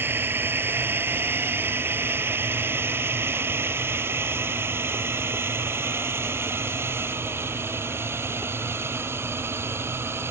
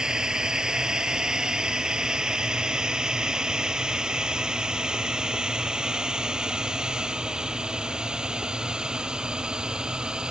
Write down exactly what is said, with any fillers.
(no speech)